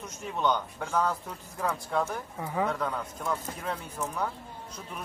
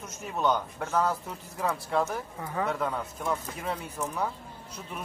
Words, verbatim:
turşni bular. Bir danası dört yüz gram çıkadı. Bir danası. Kilosu yigirma ming so'mdan. Shu